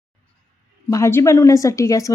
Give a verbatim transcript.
भाजी बनवण्यासाठी गॅसवर